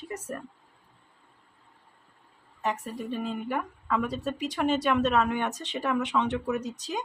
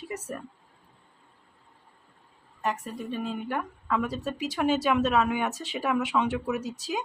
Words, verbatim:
ঠিক আছে, এক সেন্টিমিটার নিয়ে নিলাম। আমরা যেটা পিছনের যে আমাদের রানওয়ে আছে সেটা আমরা সংযোগ করে দিচ্ছি